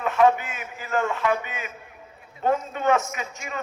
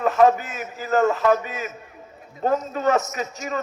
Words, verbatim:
হাবিব ইলাল হাবিব বন্ধু আজকে চির